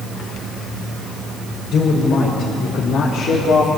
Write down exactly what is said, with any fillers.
Do with might. You could not shake off